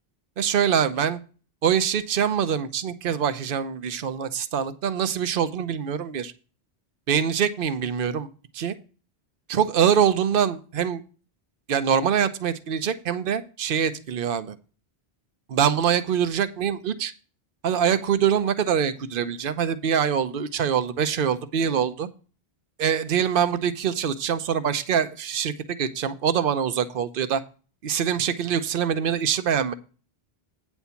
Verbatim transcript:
Ve şöyle abi, ben o işi hiç yapmadığım için ilk kez başlayacağım bir iş olduğunu asistanlıktan nasıl bir iş olduğunu bilmiyorum bir. Beğenecek miyim bilmiyorum. İki. Çok ağır olduğundan hem yani normal hayatımı etkileyecek hem de şeyi etkiliyor abi. Ben buna ayak uyduracak mıyım? Üç. Hadi ayak uydurdum, ne kadar ayak uydurabileceğim? Hadi bir ay oldu, üç ay oldu, beş ay oldu, bir yıl oldu. E, diyelim ben burada iki yıl çalışacağım, sonra başka şirkete geçeceğim. O da bana uzak oldu ya da istediğim şekilde yükselemedim ya da işi beğenmedim.